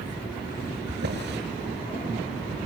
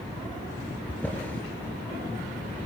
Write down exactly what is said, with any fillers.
(no speech)